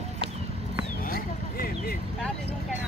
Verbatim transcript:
นี่นี่ตาเลยลุงกัน